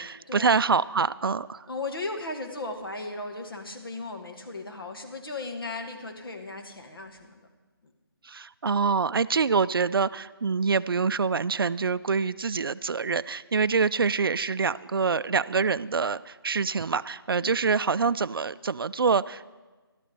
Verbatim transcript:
不太好哈，嗯。嗯，我就又开始自我怀疑了，我就想是不是因为我没处理得好，我是不是就应该立刻退人家钱呀什么的。哦，哎，这个我觉得，嗯，你也不用说完全就是归于自己的责任，因为这个确实也是两个两个人的事情嘛。呃，就是好像怎么怎么做